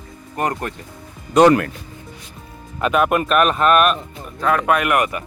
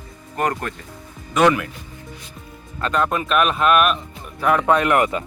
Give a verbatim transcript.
कोरकोचे दोन मिनिट. आता आपण काल हा झाड पाहिला होता,